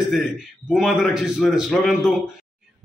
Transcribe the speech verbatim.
భూమాత రక్షిస్తుందనే స్లోగన్తో